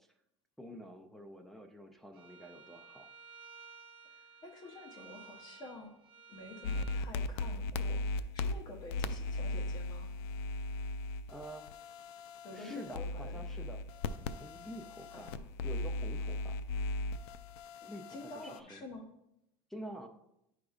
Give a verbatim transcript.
功能，或者我能有这种超能力该有多好。X 战警我好像没怎么太看过，是那个北极星小姐姐吗？呃，是的，好像是的，绿头发，有一个红头发。绿金刚狼是吗？金刚狼，